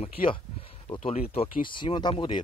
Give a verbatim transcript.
Aqui, ó, eu tô, tô aqui em cima da mureta.